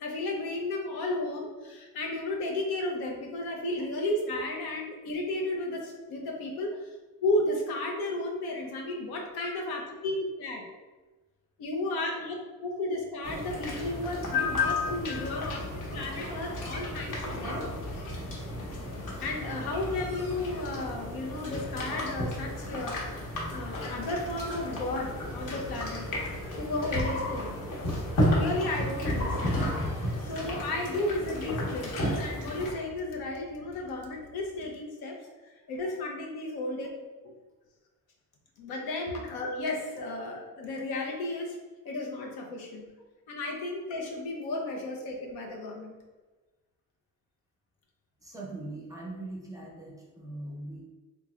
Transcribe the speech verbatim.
I feel like bringing them all home and you know taking care of them, because I feel really sad and irritated with the with the people who discard their own parents. I mean, what kind of apathy is that? You are not supposed to discard the people who have given birth to you. You are on this planet Earth all thanks to them. And uh, how can you, uh, you know, discard uh, such uh, uh, other form of God on the planet to a pedestal? Really, I don't understand. So I do visit these places, and what you're saying is right. You know, the government is taking steps. It is funding these old age, but then uh, yes, uh, the reality is it is not sufficient, and I think there should be more measures taken by the government. Certainly, I'm really glad that uh, we